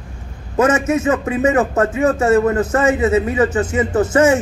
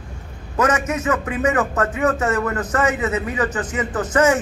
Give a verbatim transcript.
por aquellos primeros patriotas de Buenos Aires de mil ochocientos seis,